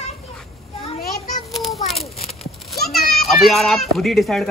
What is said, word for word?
अब यार आप खुद ही डिसाइड